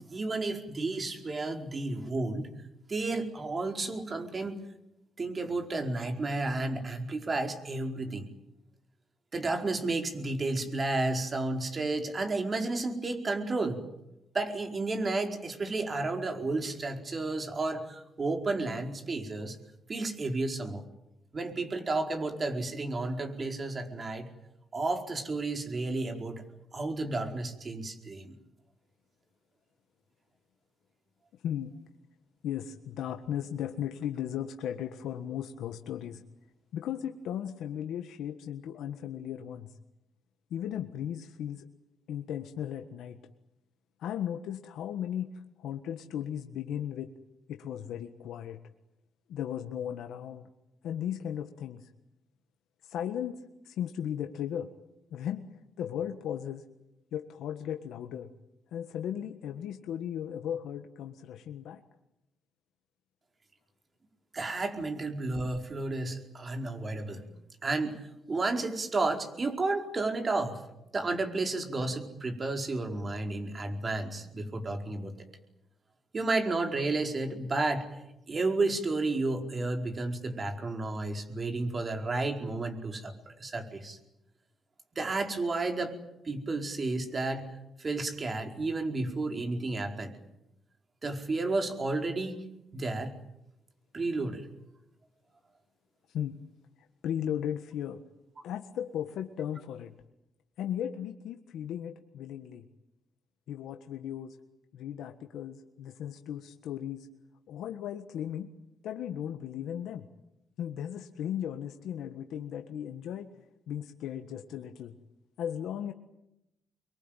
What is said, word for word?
even if they swear they won't, they also sometimes think about a nightmare and amplifies everything. The darkness makes details blur, sound stretch, and the imagination take control. But in Indian nights, especially around the old structures or open land spaces, feels heavier somehow. When people talk about the visiting haunted places at night, half the story is really about how the darkness changed them. Hmm. Yes, darkness definitely deserves credit for most ghost stories because it turns familiar shapes into unfamiliar ones. Even a breeze feels intentional at night. I have noticed how many haunted stories begin with it was very quiet, there was no one around, and these kind of things. Silence seems to be the trigger. When the world pauses, your thoughts get louder, and suddenly every story you've ever heard comes rushing back. That mental blur flood is unavoidable. And once it starts, you can't turn it off. The underplaces gossip prepares your mind in advance before talking about it. You might not realize it, but every story you hear becomes the background noise waiting for the right moment to sur- surface. That's why the people says that felt scared even before anything happened. The fear was already there, preloaded. Hmm. Preloaded fear. That's the perfect term for it. And yet we keep feeding it willingly. We watch videos, read articles, listens to stories, all while claiming that we don't believe in them. There's a strange honesty in admitting that we enjoy being scared just a little, as long